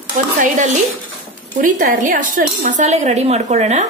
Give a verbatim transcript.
ಒಂದ್ ಸೈಡ್ ಅಲ್ಲಿ ಉರಿತಾ ಇರ್ಲಿ, ಅಷ್ಟರಲ್ಲಿ ಮಸಾಲೆಗೆ ರೆಡಿ ಮಾಡ್ಕೊಳ್ಳೋಣ.